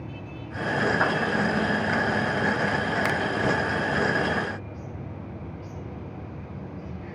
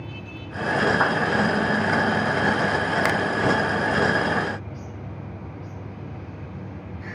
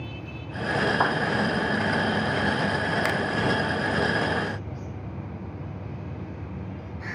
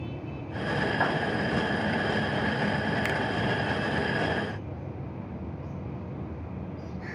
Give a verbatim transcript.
(no speech)